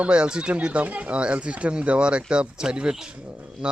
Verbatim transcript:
আমরা এল সিস্টেম দিতাম, এল সিস্টেম দেওয়ার একটা সাইড ইফেক্ট না